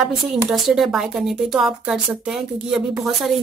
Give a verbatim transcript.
आप इसे इंटरेस्टेड है बाय करने पे तो आप कर सकते हैं, क्योंकि अभी बहुत सारे